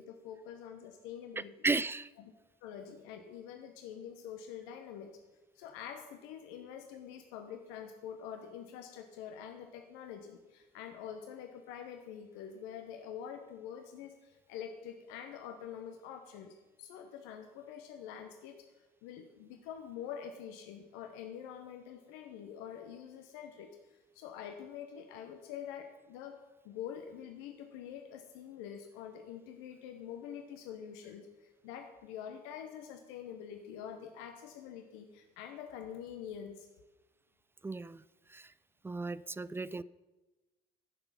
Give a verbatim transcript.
The focus on sustainability, technology, and even the changing social dynamics. So, as cities invest in these public transport or the infrastructure and the technology, and also like a private vehicles where they evolve towards these electric and autonomous options, so the transportation landscapes will become more efficient or environmental friendly or user centric. So ultimately, I would say that the goal will be to create a seamless or the integrated mobility solutions that prioritize the sustainability or the accessibility and the convenience. Yeah. Uh, it's a great